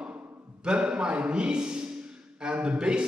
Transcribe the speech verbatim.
bend my knees and the base